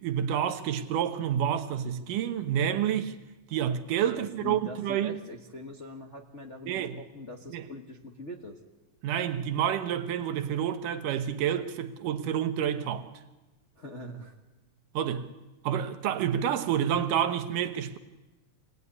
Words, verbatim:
über das gesprochen, um was das es ging, nämlich die hat Gelder veruntreut. Rechtsextreme, sondern man hat mehr darüber nee, gesprochen, dass es nee. politisch motiviert ist. Nein, die Marine Le Pen wurde verurteilt, weil sie Geld ver veruntreut hat. Oder? Aber da, über das wurde dann gar nicht mehr gesprochen.